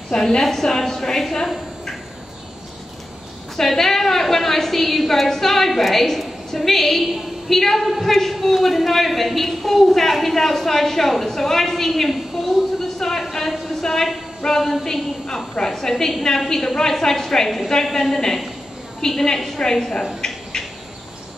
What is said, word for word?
So left side straighter. So there, when I see you go sideways, to me, he doesn't push forward and over, he pulls out his outside shoulder. So I see him pull to the side, uh, to the side rather than thinking upright. So think now, keep the right side straighter, don't bend the neck. Keep the neck straighter.